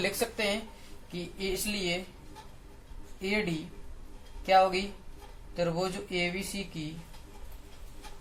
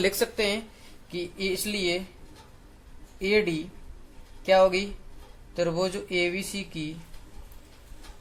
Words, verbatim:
लिख सकते हैं कि इसलिए ए डी क्या होगी, त्रिभुज एबीसी की